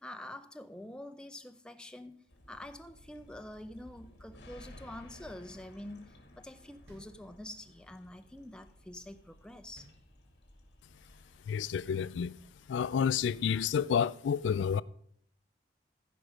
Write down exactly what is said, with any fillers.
Uh, after all this reflection, I, I don't feel, uh, you know, c- closer to answers. I mean, but I feel closer to honesty, and I think that feels like progress. Yes, definitely. Uh, honesty keeps the path open around.